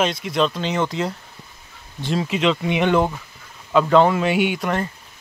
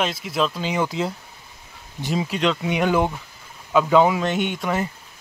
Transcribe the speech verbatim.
इसकी ज़रूरत नहीं होती है, जिम की ज़रूरत नहीं है। लोग अप डाउन में ही इतना